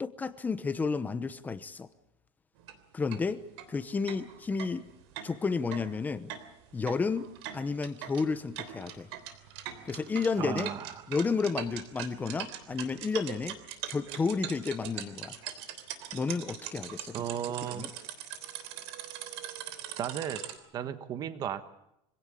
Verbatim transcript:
똑같은 개조로 만들 수가 있어. 그런데 그 힘이, 힘이 조건이 뭐냐면은 여름 아니면 겨울을 선택해야 돼. 그래서 일 년 내내 아. 여름으로 만들, 만들거나 아니면 일 년 내내 겨, 겨울이 되게 만드는 거야. 너는 어떻게 하겠어? 어... 나는 나는 고민도 안